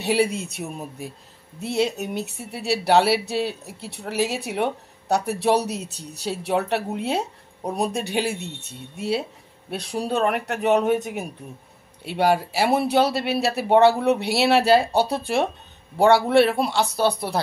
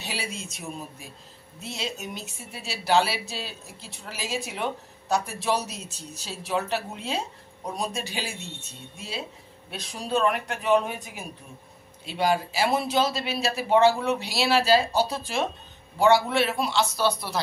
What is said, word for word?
ঢেলে দিয়েছি ওর মধ্যে, দিয়ে ওই মিক্সিতে যে ডালের যে কিছুটা লেগেছিল তাতে জল দিয়েছি, সেই জলটা গুলিয়ে ওর মধ্যে ঢেলে দিয়েছি, দিয়ে বেশ সুন্দর অনেকটা জল হয়েছে। কিন্তু এবার এমন জল দেবেন যাতে বড়াগুলো ভেঙে না যায়, অথচ বড়াগুলো এরকম আস্তে আস্তে থাকে।